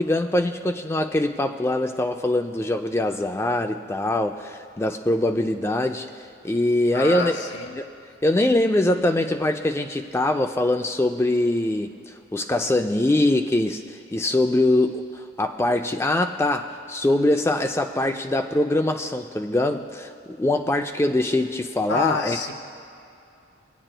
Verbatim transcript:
ligando pra gente continuar aquele papo lá, nós estávamos falando dos jogos de azar e tal, das probabilidades, e aí eu, ne- eu nem lembro exatamente a parte que a gente tava falando sobre os caça-níqueis e sobre o- a parte, ah tá, sobre essa, essa parte da programação, tá ligado? Uma parte que eu deixei de te Ah, falar é sim.